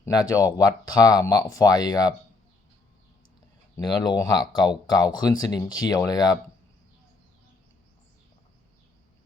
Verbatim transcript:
น่าจะออกวัดท่ามะไฟครับเนื้อโลหะเก่าๆขึ้นสนิมเขียวเลยครับ